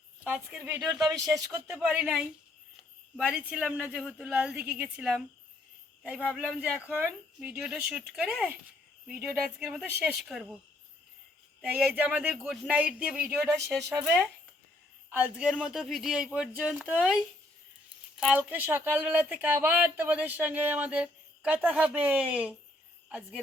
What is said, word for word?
আজকের ভিডিও তো আমি শেষ করতে পারি নাই, বাড়ি ছিলাম না যেহেতু লাল দিকে গেছিলাম, তাই ভাবলাম যে এখন ভিডিওটা শ্যুট করে ভিডিওটা আজকের মতো শেষ করব। তাই এই যে আমাদের গুড নাইট দিয়ে ভিডিওটা শেষ হবে। আজকের মতো ভিডিও এই পর্যন্তই। কালকে সকালবেলা থেকে আবার তোমাদের সঙ্গে আমাদের কথা হবে। আজকের